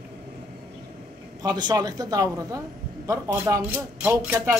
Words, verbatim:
Podshohlikda davrida bir odamni tovuq katak